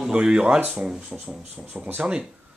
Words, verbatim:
dans le milieu rural sont, sont, sont, sont, sont concernés.